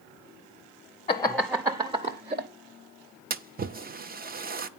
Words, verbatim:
(no speech)